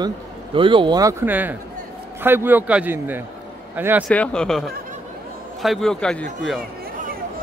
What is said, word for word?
여기가 워낙 크네. 팔 구역까지 있네. 안녕하세요. 팔 구역까지 있고요.